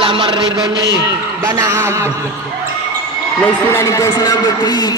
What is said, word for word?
Lamar Ridoni Banaag. Laisina ni Josina Bukri.